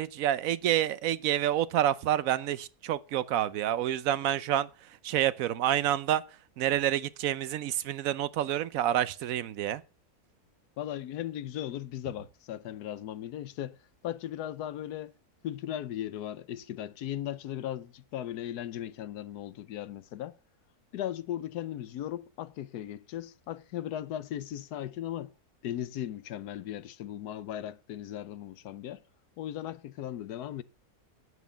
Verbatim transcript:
Hiç ya Ege Ege ve o taraflar bende hiç çok yok abi ya. O yüzden ben şu an şey yapıyorum. Aynı anda nerelere gideceğimizin ismini de not alıyorum ki araştırayım diye. Vallahi hem de güzel olur. Biz de baktık zaten biraz Mami ile. İşte Datça biraz daha böyle kültürel bir yeri var eski Datça. Yeni Datça'da birazcık daha böyle eğlence mekanlarının olduğu bir yer mesela. Birazcık orada kendimizi yorup Akyaka'ya geçeceğiz. Akyaka biraz daha sessiz, sakin ama denizi mükemmel bir yer. İşte bu mavi bayrak denizlerden oluşan bir yer. O yüzden Akyaka'dan da devam